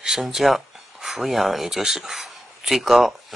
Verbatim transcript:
升降俯仰，也就是最高